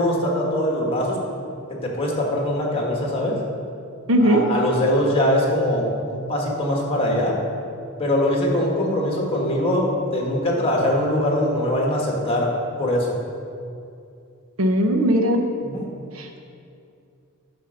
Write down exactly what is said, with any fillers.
gusta tanto de los brazos que te puedes tapar con una camisa, ¿sabes? Uh-huh. A, a los dedos ya es como un pasito más para allá, pero lo hice con un compromiso conmigo de nunca trabajar en un lugar donde no me vayan a aceptar por eso. Mm, mira.